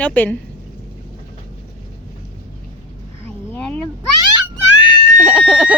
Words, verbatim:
nó pin